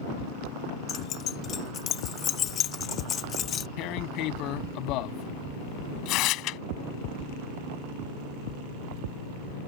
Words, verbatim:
Tearing paper above.